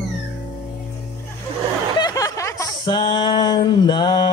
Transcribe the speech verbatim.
Sana